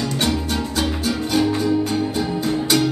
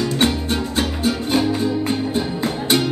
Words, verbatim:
(no speech)